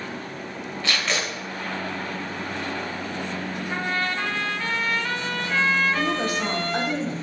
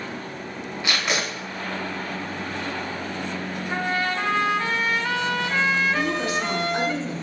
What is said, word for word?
Another song other than